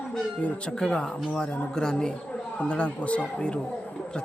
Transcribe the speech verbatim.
వీరు చక్కగా అమ్మవారి అనుగ్రహాన్ని పొందడం కోసం వీరు